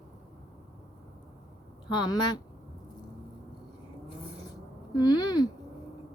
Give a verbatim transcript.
หอมมากอืม